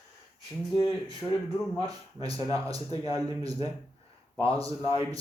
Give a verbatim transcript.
Şimdi şöyle bir durum var. Mesela asete geldiğimizde bazı liability